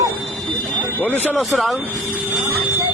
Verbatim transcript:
pollution వస్తురా